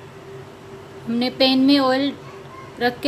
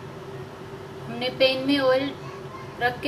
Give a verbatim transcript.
हमने पैन में ऑयल रख के